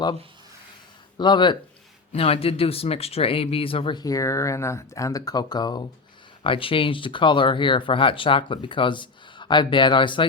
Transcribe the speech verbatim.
Love, love it. Now I did do some extra A Bs over here and uh, and the cocoa. I changed the color here for hot chocolate because I have bad eyesight.